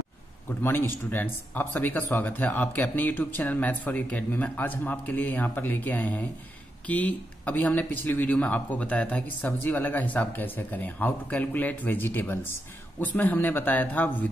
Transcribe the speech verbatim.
Good morning students, आप सभी का स्वागत है आपके अपने YouTube channel maths for you academy में। आज हम आपके लिए यहाँ पर लेके आए हैं कि अभी हमने पिछली वीडियो में आपको बताया था कि सब्जी वाले का हिसाब कैसे करें, हाउ टू कैलकुलेट वेजिटेबल्स। उसमें हमने बताया था